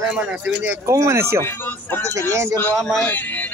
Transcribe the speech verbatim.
hermana, se venía. ¿Cómo amaneció? Pórtese bien, Dios lo ama.